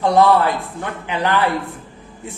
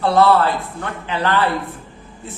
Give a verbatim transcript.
alive, not alive. Is